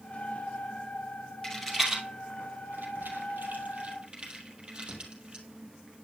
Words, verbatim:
(no speech)